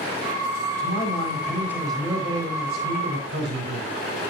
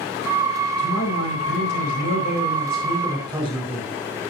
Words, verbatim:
To my mind, Pennington's no better than speaking of President Bush.